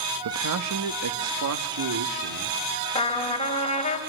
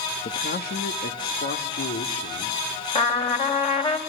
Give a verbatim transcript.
The passionate expostulation